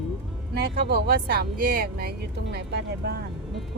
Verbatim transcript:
นายเขาบอกว่าสามแยกไหนอยู่ตรงไหนป้าไทยบ้าน